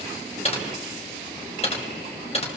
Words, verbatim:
(no speech)